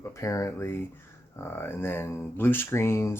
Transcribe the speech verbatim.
apparently, uh, and then blue screens.